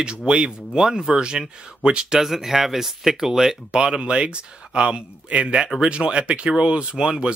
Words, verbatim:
Wave one version, which doesn't have as thick le bottom legs, um, and that original Epic Heroes one was